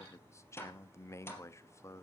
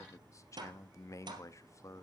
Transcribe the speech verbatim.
This channel, the main glacier flows.